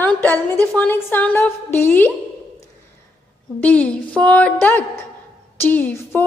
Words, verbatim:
Now tell me the phonic sound of D. D for duck. D for